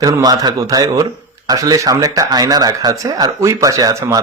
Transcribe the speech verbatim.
দেখুন মাথা কোথায় ওর, আসলে সামনে একটা আয়না রাখা আছে আর ওই পাশে আছে মাথা।